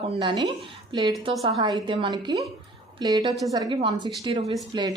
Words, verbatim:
ఉండని ప్లేట్తో సహా అయితే మనకి ప్లేట్ వచ్చేసరికి వన్ సిక్స్టీ రూపీస్ ప్లేట్